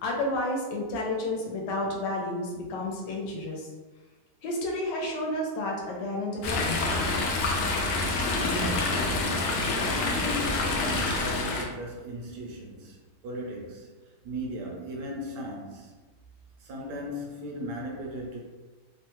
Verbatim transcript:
Otherwise, intelligence without values becomes dangerous. History has shown us that again and again. Trust institutions, politics, media, even science sometimes feel manipulated